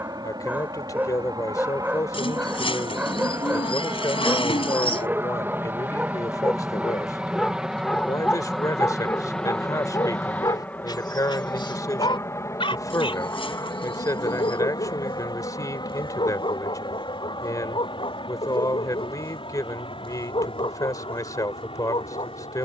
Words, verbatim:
are connected together by so close an interconnected that what is done by all but one immediately affects the rest. Why this reticence and half-speaking and apparent indecision? And further, I said that I had actually been received into that religion, and withal had leave given me to profess myself a Protestant. Still